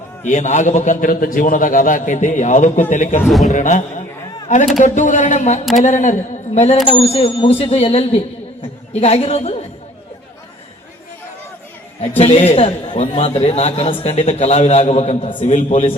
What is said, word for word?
ಏನ್ ಆಗಬೇಕಂತಿರತ್ತ ಜೀವನದಾಗ ಅದ ಆಕೈತಿ, ಯಾವ್ದಕ್ಕೂ ತಲೆ ಕೆಡಿಸ್ಕೊಳ್ರಿ ಅಣ್ಣ. ಅದಕ್ಕೆ ದೊಡ್ಡ ಉದಾಹರಣೆ ಮೈಲಾರಣ್ಣ ರೀ. ಮೈಲಾರಣ್ಣ ಮುಗಿಸಿ ಮುಗಿಸಿದ್ದು ಎಲ್ ಎಲ್ ಬಿ, ಈಗ ಆಗಿರೋದು ಆಕ್ಚುಲಿ ಒಂದ್ ಮಾತ್ರಿ ನಾ ಕನಸ್ಕೊಂಡಿದ್ದ ಕಲಾವಿದ ಆಗಬೇಕಂತ, ಸಿವಿಲ್ ಪೊಲೀಸ್